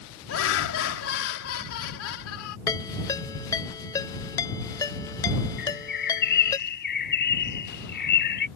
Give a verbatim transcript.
(no speech)